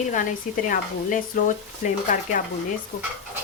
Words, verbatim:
गाना इसी तरह आप भून लें, स्लो फ्लेम करके आप भूनें इसको।